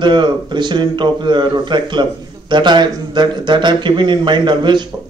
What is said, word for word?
the president of the Rotaract Club. That I that that I've keeping in mind always.